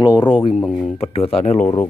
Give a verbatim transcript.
loro ki meng pedotane loro.